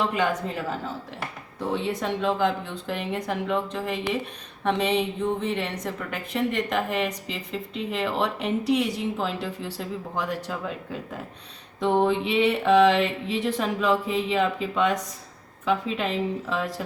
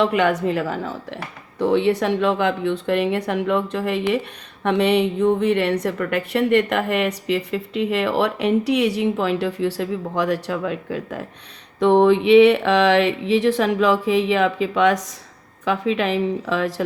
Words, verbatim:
Block लाजमी लगाना होता है। तो ये सन ब्लॉक आप यूज़ करेंगे। सन ब्लॉक जो है ये हमें यूवी रेंज से प्रोटेक्शन देता है, एस पी एफ फिफ्टी है और anti ageing point of view से भी बहुत अच्छा वर्क करता है। तो ये आ, ये जो सन ब्लॉक है ये आपके पास काफ़ी टाइम चल